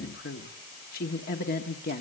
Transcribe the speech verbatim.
prove. She had evidently guessed